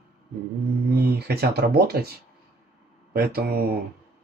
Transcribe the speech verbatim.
не хотят работать, поэтому